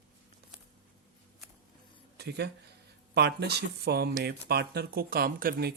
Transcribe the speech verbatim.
ठीक है। Partnership firm में पार्टनर को काम करने